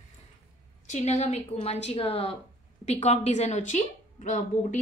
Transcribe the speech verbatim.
చిన్నగా మీకు మంచిగా పికాక్ డిజైన్ వచ్చి బూటీ